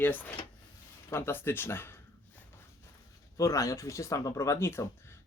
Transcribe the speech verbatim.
jest fantastyczne. W porównaniu oczywiście z tamtą prowadnicą.